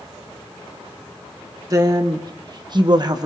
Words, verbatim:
then he will have